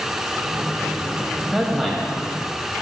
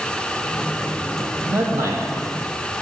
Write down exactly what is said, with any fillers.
Headlamp